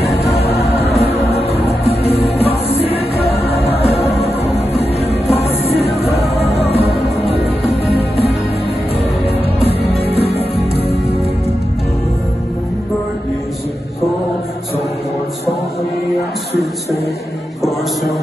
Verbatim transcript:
从我从一样去追，我想。